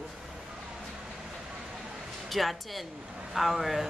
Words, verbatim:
to attend our